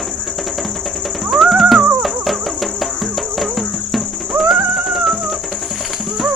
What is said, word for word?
(no speech)